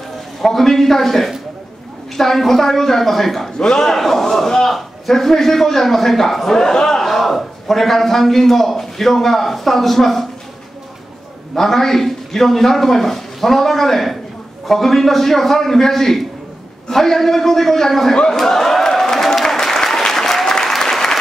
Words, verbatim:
国民に対して期待に応えようじゃありませんか。説明していこうじゃありませんか。これから参議院の議論がスタートします。長い議論になると思います。その中で国民の支持をさらに増やし、最大に追い込んでいこうじゃありませんか。